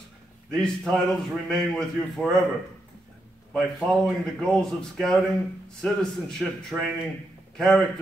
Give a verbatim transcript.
These titles remain with you forever. By following the goals of scouting, citizenship training, character